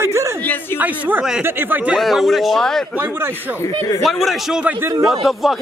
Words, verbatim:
I didn't. Yes, you did. I swear Wait. that if I did, Wait, why would what? I show? Why would I show? Why would I show if I didn't know? What the fuck?